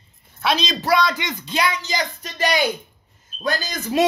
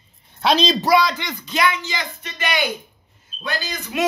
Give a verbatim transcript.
And he brought his gang yesterday when he's moving.